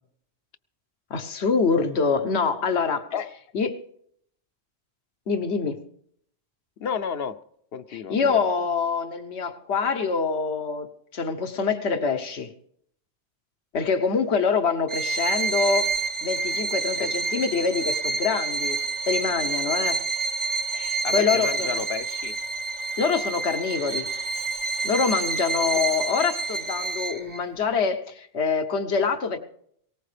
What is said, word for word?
Assurdo. No, allora, Eh, io- dimmi, dimmi. no, no, no, continua pure. Io nel mio acquario, cioè non posso mettere pesci, perché comunque loro vanno crescendo venticinque trenta Eh, centimetri, vedi che sono grandi, se li mangiano, eh. ah, Poi perché loro mangiano sono, pesci? loro sono carnivori. Loro mangiano, ora sto dando un mangiare eh, congelato